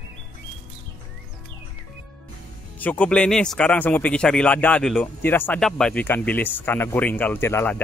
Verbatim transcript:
Cukup lah ini, sekarang saya mau pergi cari lada dulu. Tidak sadap banget ikan bilis karena goreng kalau tidak lada.